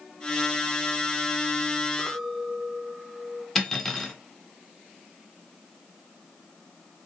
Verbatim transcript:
(no speech)